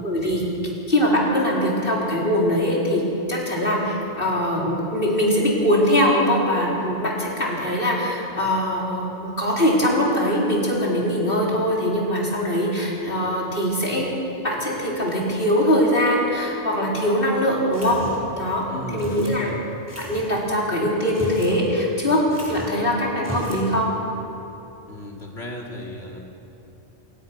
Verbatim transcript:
Bởi vì khi mà bạn cứ làm việc theo một cái guồng đấy ấy, thì chắc chắn là, ờ, mình mình sẽ bị cuốn theo, đúng không? Và, ừm, bạn sẽ cảm thấy là, ờ, có thể trong lúc đấy mình chưa cần đến nghỉ ngơi thôi, thế nhưng mà sau đấy, ờ, thì sẽ bạn sẽ th cảm thấy thiếu thời gian hoặc là thiếu năng lượng, đúng không? Đó, thì mình nghĩ là bạn nên đặt ra một cái ưu tiên như thế trước, thì bạn thấy là cách này có hợp lý không? Ừm, thực ra thì, ờ